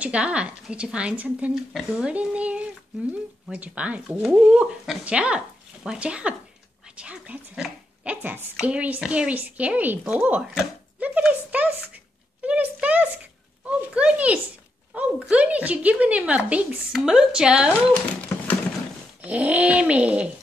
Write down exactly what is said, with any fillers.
What you got? Did you find something good in there? Hmm? What'd you find? Ooh, watch out. Watch out. Watch out. That's a, that's a scary, scary, scary boar. Look at his tusk. Look at his tusk. Oh, goodness. Oh, goodness. You're giving him a big smoocho. Amy.